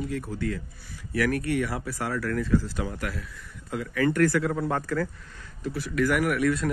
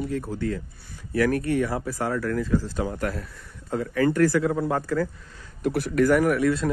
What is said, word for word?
की एक होती है, यानी कि यहाँ पे सारा ड्रेनेज का सिस्टम आता है। अगर एंट्री से अगर अपन बात करें तो कुछ डिज़ाइनर एलिवेशन